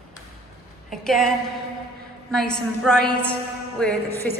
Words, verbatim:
Again, nice and bright with fitted